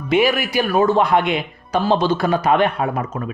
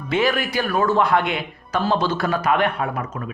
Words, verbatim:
ಬೇರೆ ರೀತಿಯಲ್ಲಿ ನೋಡುವ ಹಾಗೆ ತಮ್ಮ ಬದುಕನ್ನು ತಾವೇ ಹಾಳು ಮಾಡ್ಕೊಂಡು